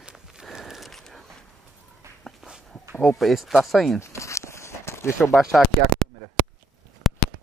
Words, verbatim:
Opa, esse tá saindo. Deixa eu baixar aqui a câmera.